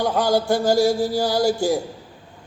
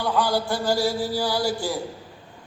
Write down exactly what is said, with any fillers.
الحالة الثمالية دنيا لك